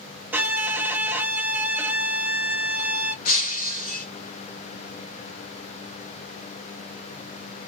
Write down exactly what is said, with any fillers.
(no speech)